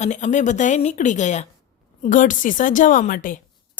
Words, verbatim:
અને અમે બધાએ નીકળી ગયા ગઢ સીસા જવા માટે।